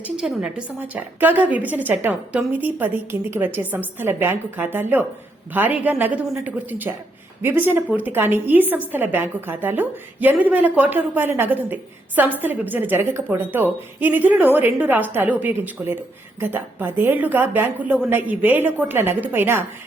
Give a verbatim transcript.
చర్చించనున్నట్టు సమాచారం. కాగా విభజన చట్టం తొమ్మిది పది కిందికి వచ్చే సంస్థల బ్యాంకు ఖాతాల్లో భారీగా నగదు ఉన్నట్టు గుర్తించారు. విభజన పూర్తి కాని ఈ సంస్థల బ్యాంకు ఖాతాల్లో ఎనిమిది వేల కోట్ల రూపాయల నగదుంది. సంస్థల విభజన జరగకపోవడంతో ఈ నిధులను రెండు రాష్ట్రాలు ఉపయోగించుకోలేదు. గత పదేళ్లుగా బ్యాంకుల్లో ఉన్న ఈ వేల కోట్ల నగదుపైన